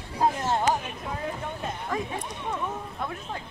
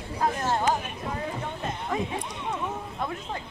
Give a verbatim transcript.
I was just like